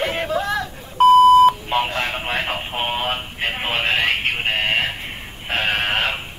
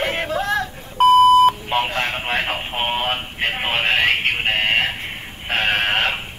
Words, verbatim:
มองตากันไว้สองคนเตรียมตัวนะไอคิวนะสาม